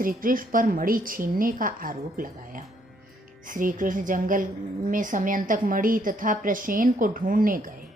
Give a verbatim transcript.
श्री कृष्ण पर मणि छीनने का आरोप लगाया। श्री कृष्ण जंगल में समयंतक मणि तथा प्रसेन को ढूंढने गए।